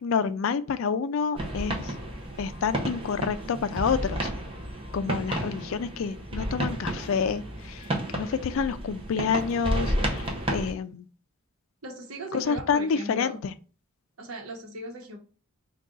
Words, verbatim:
normal para uno es estar incorrecto para otros, como las religiones que no toman café, que no festejan los cumpleaños, eh, Los testigos de cosas Jehová, por tan ejemplo, diferentes. o sea, los testigos de Jehová